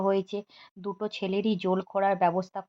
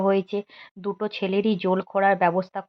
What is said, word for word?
হয়েছে দুটো ছেলেরই জোল খোঁড়ার ব্যবস্থা